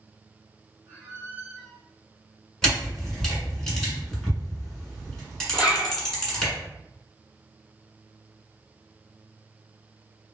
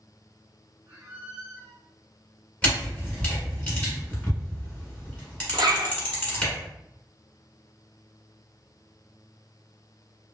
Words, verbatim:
(no speech)